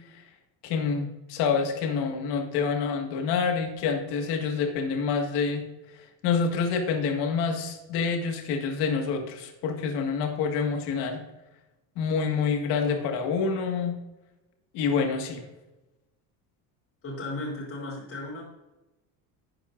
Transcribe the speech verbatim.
que sabes que no, no te van a abandonar y que antes ellos dependen más de nosotros, dependemos más de ellos que ellos de nosotros, porque son un apoyo emocional muy, muy grande para uno. Y bueno, sí. Totalmente, Tomás, y te hago una